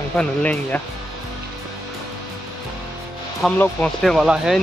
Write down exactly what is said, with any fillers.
पर लेंगे। हम लोग पहुंचने वाला है